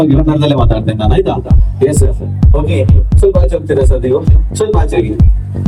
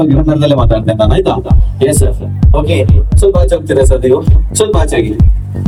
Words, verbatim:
ನಿರಂತರದಲ್ಲೇ ಮಾತಾಡ್ತೇನೆ ನಾನು, ಆಯ್ತಾ? Yes sir. ಓಕೆ, ಸ್ವಲ್ಪ ಜೋಗ್ತೀರಾ ಸರ್ ನೀವು? ಸ್ವಲ್ಪ ಆಚೆಗೆ.